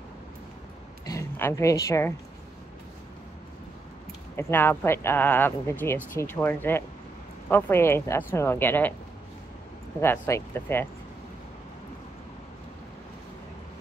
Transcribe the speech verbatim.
I'm pretty sure. If not, I'll put um, the G S T towards it. Hopefully that's when we'll get it. Because that's like the fifth.